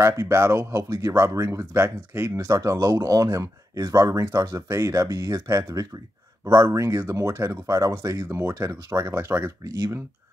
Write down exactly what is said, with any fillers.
crappy battle, hopefully get Robbie Ring with his back against Caden and start to unload on him as Robbie Ring starts to fade. That'd be his path to victory. But Robbie Ring is the more technical fighter. I would say he's the more technical striker. I feel like striker's pretty even.